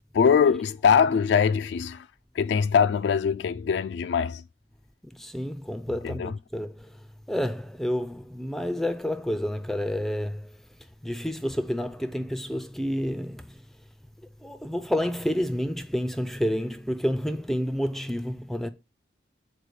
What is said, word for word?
por estado já é difícil. Porque tem estado no Brasil que é grande demais. Sim, Entendeu? completamente, cara. É, eu. Mas é aquela coisa, né, cara? É difícil você opinar porque tem pessoas que. Eu vou falar, infelizmente, pensam diferente, porque eu não entendo o motivo, né?